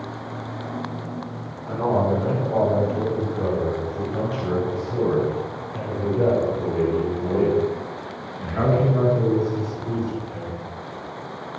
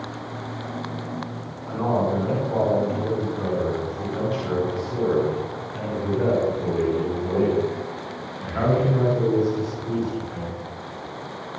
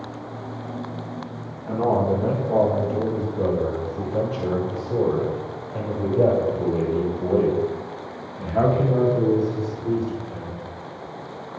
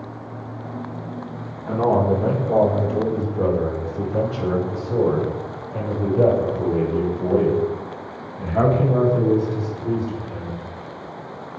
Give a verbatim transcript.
And on the night following the discovery, the country of sword, and the death of the lady of the lake. And how King Arthur was displeased with him,